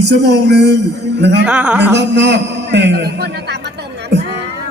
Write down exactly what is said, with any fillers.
ชั่วโมงหนึ่งนะครับในรอบนอกแต่คนต่างมาเติมน้ำ